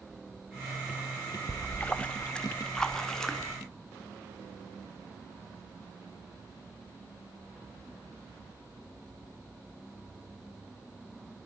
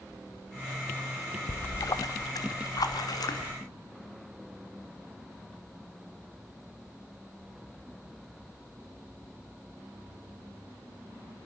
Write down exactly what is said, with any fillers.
(no speech)